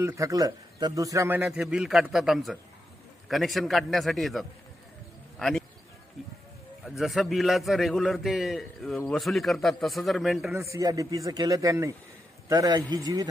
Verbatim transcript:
थकलं तर दुसऱ्या महिन्यात हे बिल काढतात, आमचं कनेक्शन काढण्यासाठी येतात आणि जसं बिलाचं रेग्युलर ते वसुली करतात तसं जर मेंटेनन्स या डीपीचं केलं त्यांनी तर ही जीवित